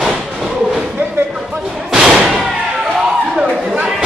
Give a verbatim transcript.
Make, make the punch.